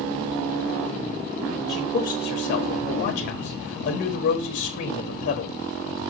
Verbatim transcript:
She posts herself in her watch house. Under the rosy screen of the petal.